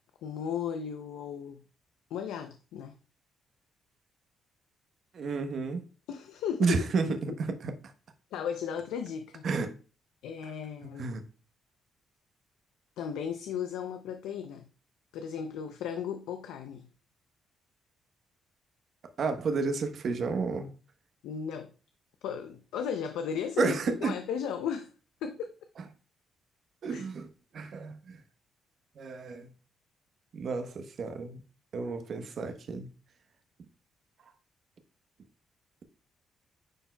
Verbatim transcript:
com molho ou molhado, né? Uhum. Tá, vou te dar outra dica. É... Também se usa uma proteína. Por exemplo, frango ou carne. Ah, poderia ser feijão? Não. Po- Ou seja, poderia ser, não é feijão. É. Nossa senhora, eu vou pensar aqui.